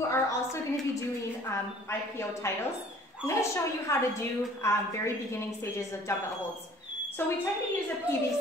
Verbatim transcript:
We are also going to be doing um, I P O titles. I'm going to show you how to do um, very beginning stages of dumbbell holds. So we tend to use a P V C